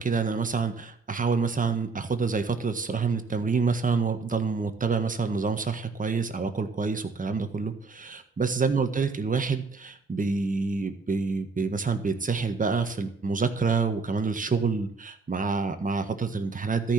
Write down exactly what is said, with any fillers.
كده أنا مثلًا أحاول مثلًا آخُدها زي فترة استراحة من التمرين مثلًا وأفضل متّبع مثلًا نظام صحّي كويس أو آكُل كويس والكلام ده كُلّه، بس زي ما قُلت لِك الواحد بي بي بي مثلًا بيتسحل بقى في المذاكرة وكمان الشغل مع مع فترة الامتحانات ديّة.